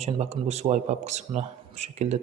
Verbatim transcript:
için bakın bu swipe up kısmına bu şekilde